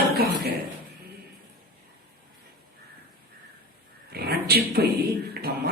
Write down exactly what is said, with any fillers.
அதற்காக ரட்சிப்பை தம்